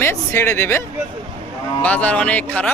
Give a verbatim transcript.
ছেড়ে দেবে। বাজার অনেক খারাপ।